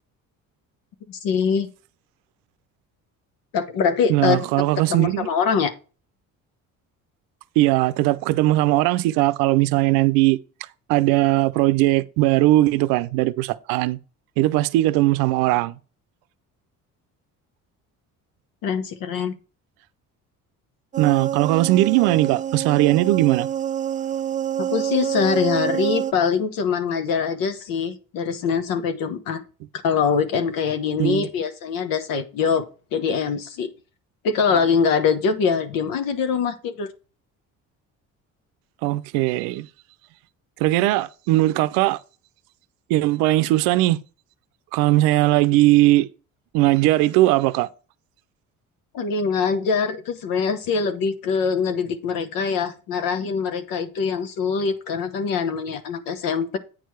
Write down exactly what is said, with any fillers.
Sih. Tap berarti, Nah, eee, kalau tetap kakak ketemu sendiri, sama orang ya? iya tetap ketemu sama orang sih kak. Kalau misalnya nanti ada project baru gitu kan dari perusahaan, itu pasti ketemu sama orang. Keren sih, keren. Nah, kalau kakak sendiri gimana nih kak? Kesehariannya tuh gimana? Aku sih sehari-hari paling cuman ngajar aja sih dari Senin sampai Jumat. Kalau weekend kayak gini Hmm. biasanya ada side job jadi M C. Tapi kalau lagi nggak ada job ya diem aja di rumah tidur. Oke. Kira-kira menurut kakak yang paling susah nih kalau misalnya lagi ngajar itu apa kak? Lagi ngajar itu sebenarnya sih lebih ke ngedidik mereka ya, ngarahin mereka itu yang sulit karena kan ya namanya anak S M P